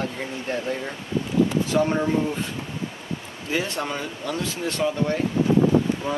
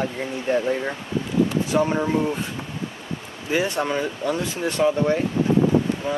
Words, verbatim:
You're gonna need that later. So I'm gonna remove this. I'm gonna unloosen this all the way.